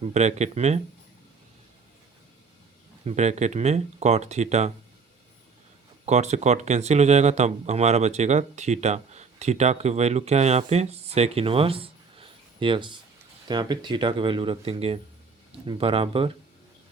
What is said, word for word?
Bracket में bracket में cot theta, cot से कॉट कैंसिल हो जाएगा तब हमारा बचेगा थीटा। थीटा की वैल्यू क्या है यहाँ पे सेक इनवर्स यस, तो यहाँ पे थीटा की वैल्यू रख देंगे बराबर